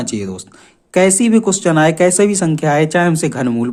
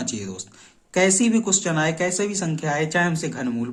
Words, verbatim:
चाहिए दोस्त। कैसी भी क्वेश्चन आए, कैसे भी संख्या आए, चाहे हमसे घनमूल